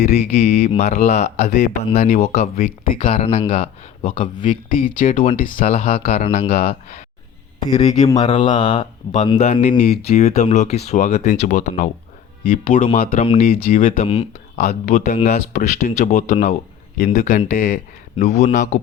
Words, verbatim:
తిరిగి మరలా అదే బంధాన్ని ఒక వ్యక్తి కారణంగా, ఒక వ్యక్తి ఇచ్చేటువంటి సలహా కారణంగా తిరిగి మరలా బంధాన్ని నీ జీవితంలోకి స్వాగతించబోతున్నావు. ఇప్పుడు మాత్రం నీ జీవితం అద్భుతంగా సృష్టించబోతున్నావు. ఎందుకంటే నువ్వు నాకు